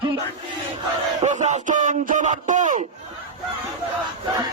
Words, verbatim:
প্রশাসন জবাব দাও।